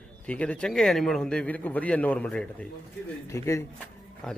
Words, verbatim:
ठीक है। तो चंगे एनीमल होंगे बिल्कुल वधिया नॉर्मल रेट के, ठीक है जी।